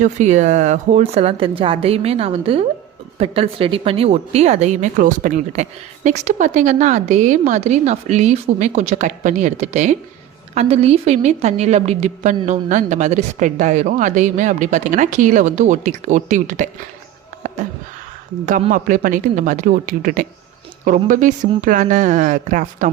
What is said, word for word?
Holes எல்லாம் தெரிஞ்சு அதையுமே நான் வந்து பெட்டல்ஸ் ரெடி பண்ணி ஒட்டி அதையுமே க்ளோஸ் பண்ணி விட்டுட்டேன். நெக்ஸ்ட்டு பார்த்திங்கன்னா அதே மாதிரி நான் லீஃபுமே கொஞ்சம் கட் பண்ணி எடுத்துட்டேன். அந்த லீஃபையுமே தண்ணியில் அப்படி டிப் பண்ணோம்னா இந்த மாதிரி ஸ்ப்ரெட் ஆகிரும். அதையுமே அப்படி பார்த்திங்கன்னா கீழே வந்து ஒட்டி ஒட்டி விட்டுட்டேன். கம் அப்ளை பண்ணிவிட்டு இந்த மாதிரி ஒட்டி விட்டுட்டேன். ரொம்பவே சிம்பிளான கிராஃப்ட் தான்.